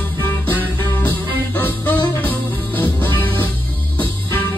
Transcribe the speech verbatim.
(no speech)